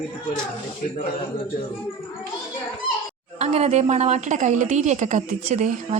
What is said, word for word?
അങ്ങനെ ദേ മണവാട്ടിയുടെ കയ്യിൽ തീരെയൊക്കെ കത്തിച്ചതേ